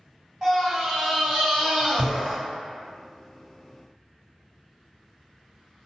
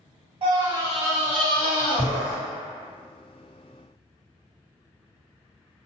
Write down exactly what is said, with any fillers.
(no speech)